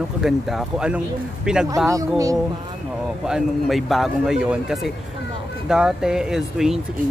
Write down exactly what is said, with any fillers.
Anong kaganda, kung anong pinagbago, oo, kung anong may bago ngayon kasi dati is twenty